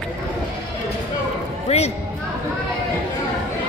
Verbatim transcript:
Breathe.